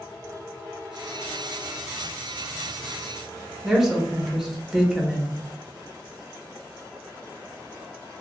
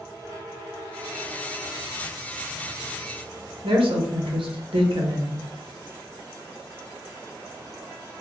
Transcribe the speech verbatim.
They're so interesting. They come in.